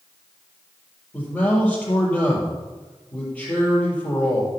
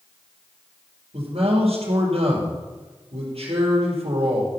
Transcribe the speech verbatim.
with mouths torn down, with charity for all.